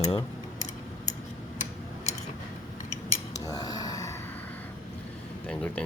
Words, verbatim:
자. 아, 땡글땡글.